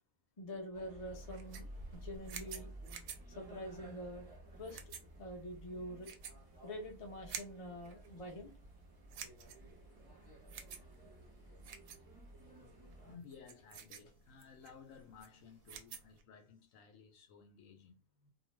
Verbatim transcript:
There were uh, some genuinely surprising uh, twist. Uh, did you re- read it, The Martian, uh, by him? Yes, I did. I loved The Martian too. His writing style is so engaging.